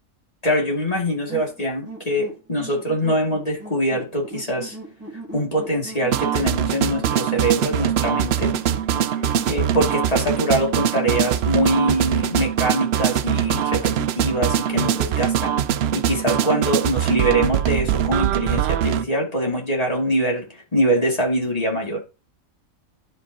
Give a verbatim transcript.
Claro, yo me imagino, Sebastián, que nosotros no hemos descubierto quizás un potencial que tenemos en nuestro cerebro, en nuestra mente, eh, porque está saturado con tareas muy mecánicas y repetitivas y que nos desgastan. Y quizás cuando nos liberemos de eso con inteligencia artificial podemos llegar a un nivel, nivel de sabiduría mayor.